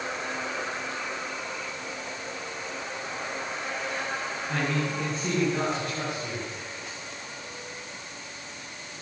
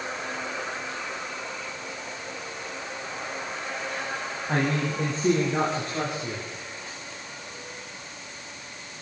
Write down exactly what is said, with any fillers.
I mean, in seeming not to trust you.